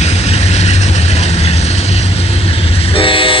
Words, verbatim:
(no speech)